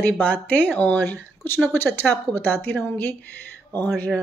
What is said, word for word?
सारी बातें और कुछ ना कुछ अच्छा आपको बताती रहूँगी। और